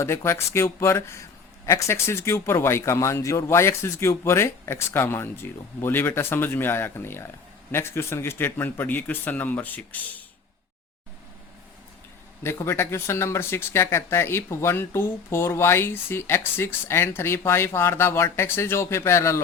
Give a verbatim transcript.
देखो एक्स के ऊपर एक्स एक्सिस के ऊपर वाई का मान जीरो और वाई एक्सिस के ऊपर है एक्स का मान जीरो। बोलिए बेटा समझ में आया कि नहीं आया। नेक्स्ट क्वेश्चन की स्टेटमेंट पढ़िए, क्वेश्चन नंबर सिक्स। देखो बेटा क्वेश्चन नंबर सिक्स क्या कहता है, if one two four Y C x six and three five are the vertexes of A parallel